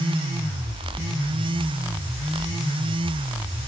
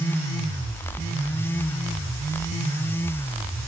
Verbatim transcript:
(no speech)